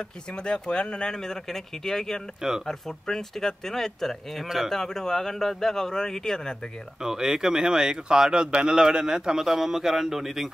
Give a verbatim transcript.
කිසිම දෙයක් හොයන්න නැහැ නේ මෙතන කෙනෙක් හිටියයි කියන්නේ. අර ෆුට් ප්‍රින්ට්ස් ටිකක් තියෙනවා එච්චරයි. එහෙම නැත්නම් අපිට හොයාගන්නවත් බෑ කවුරු හරි හිටියද නැද්ද කියලා. ඔව් ඒක මෙහෙම ඒක කාටවත් බැනලා වැඩ නැහැ. තම තමන්ම කරන්න ඕනේ. ඉතින්